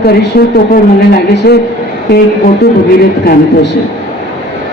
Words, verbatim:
કરીશું તો પણ મને લાગે છે કે એક મોટું ભગીરથ કામ થશે.